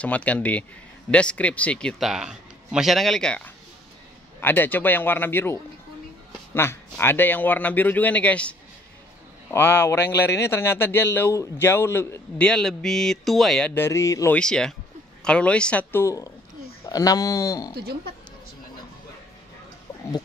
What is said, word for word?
sematkan di deskripsi kita. Masih ada kali Kak? Ada, coba yang warna biru. Nah, ada yang warna biru juga nih guys. Wah, wow, Wrangler ini ternyata dia le jauh le dia lebih tua ya dari Lois ya. Kalau Lois satu enam tujuh empat.